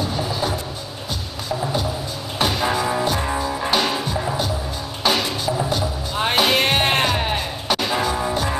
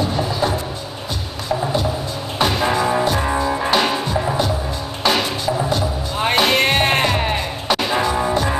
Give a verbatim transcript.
(no speech)